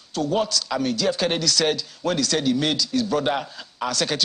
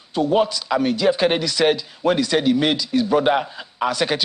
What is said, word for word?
to what I mean J F Kennedy said when he said he made his brother a secretary